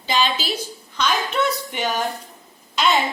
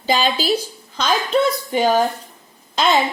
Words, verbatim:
that is hydrosphere, and